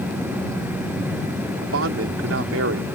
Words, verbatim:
Bonded could not marry.